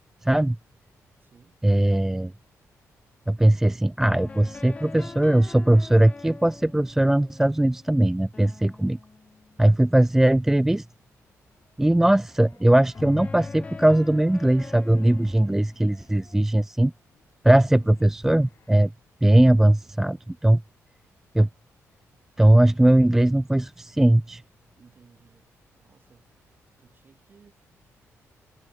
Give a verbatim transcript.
sabe? sim. É, eu pensei assim, ah, eu vou ser professor, eu sou professor aqui, eu posso ser professor lá nos Estados Unidos também, né? Pensei comigo. Aí fui fazer a entrevista e, nossa, eu acho que eu não passei por causa do meu inglês, sabe? O nível de inglês que eles exigem, assim, para ser professor é bem avançado. Então, eu, então, eu acho que meu inglês não foi suficiente. Entendi. Nossa, eu tinha que